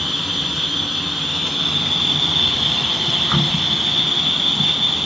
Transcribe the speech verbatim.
(no speech)